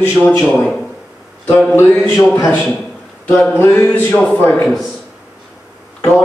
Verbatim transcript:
lose your joy. Don't lose your passion. Don't lose your focus.